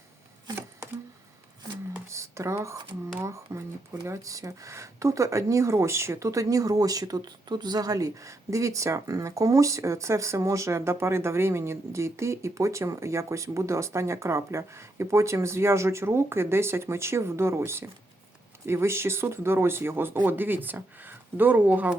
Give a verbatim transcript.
Страх, мах, маніпуляція. Тут одні гроші, тут одні гроші, тут, тут взагалі. Дивіться, комусь це все може до пори до времени дійти, і потім якось буде остання крапля. І потім зв'яжуть руки, десять мечів в дорозі. І вищий суд в дорозі його. О, дивіться, дорога